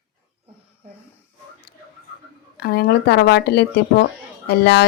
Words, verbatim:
ഞങ്ങൾ തറവാട്ടിലെത്തിയപ്പോൾ എല്ലാ